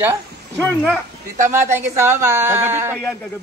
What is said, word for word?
Yeah? Sure nga. Tita Ma, thank you so much. Kagabi pa yan, kagabi.